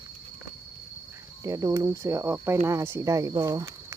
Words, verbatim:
เดี๋ยวดูลุงเสือออกไปนาสิได้บ่